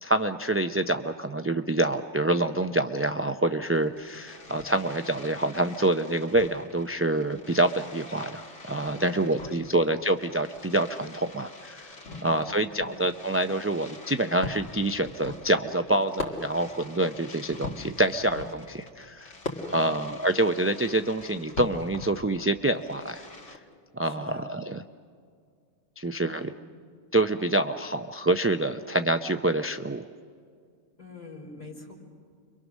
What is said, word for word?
他们吃的一些饺子可能就是比较比如说冷冻饺子也好，或者是，呃，餐馆的饺子也好，他们做的这个味道都是比较本地化的。啊，但是我自己做的就比较比较传统嘛。啊，所以饺子从来都是我基本上是第一选择，饺子、包子，然后馄饨就这些东西，带馅儿的东西。呃，而且我觉得这些东西你更容易做出一些变化来。啊，就是都是比较好合适的参加聚会的食物。嗯，没错。